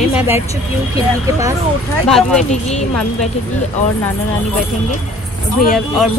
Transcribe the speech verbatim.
मैं बैठ चुकी हूँ खिड़की के पास। भाभी बैठेगी, मामी बैठेगी और नाना नानी बैठेंगे, भैया और